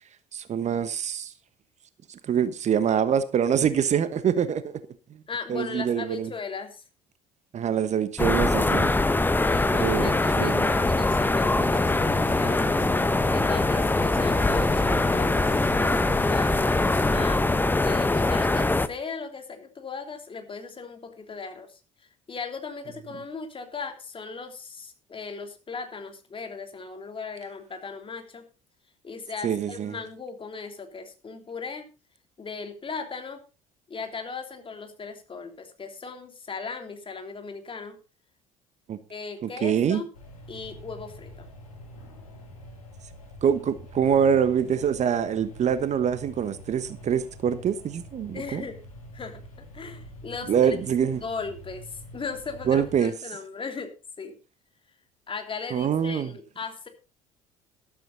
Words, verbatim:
Son más, creo que se llama habas, pero no sé qué sea. Ah, No sé bueno, si las sea diferente. habichuelas. Ajá, las habichuelas. Ajá, son platos de, de cocina hechos con granos de maíz o sancocho. Am, a- y, o sea, lo que sea, lo que sea que tú hagas, le puedes hacer un poquito de arroz. Y algo también que se come mucho acá son los, eh, los plátanos verdes, en algunos lugares le llaman plátano macho, y se Sí, hace sí, sí. mangú con eso, que es un puré del plátano, y acá lo hacen con los tres golpes, que son salami, salami dominicano, O- eh, Ok. queso y huevo frito. ¿Cómo, cómo, cómo ahora repite eso? O sea, el plátano lo hacen con los tres, tres cortes, ¿dijiste? ¿Cómo? A Los ver, sí tres que- golpes. No sé por qué le pusieron ese golpes. nombre. Sí. Acá le Oh, dicen